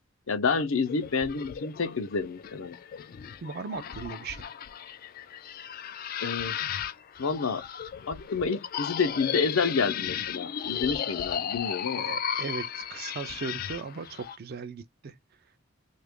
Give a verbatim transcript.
Ya daha önce izleyip beğendiğim bir film tekrar izledim sanırım. Var mı aklında bir şey? Ee, Valla aklıma ilk dizi dediğimde Ezel geldi mesela. İzlemiş miydin abi bilmiyorum ama. Evet, kısa sürdü ama çok güzel gitti.